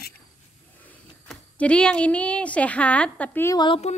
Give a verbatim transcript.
Jadi yang ini sehat, tapi walaupun